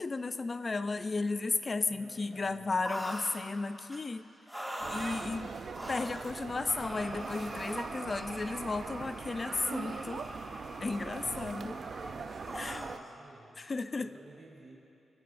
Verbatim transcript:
nessa novela e eles esquecem que gravaram a cena aqui e, e perde a continuação. Aí depois de três episódios eles voltam àquele assunto. É engraçado.